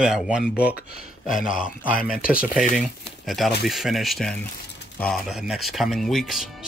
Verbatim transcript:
that one book, and uh, I'm anticipating that that'll be finished in uh, the next coming weeks.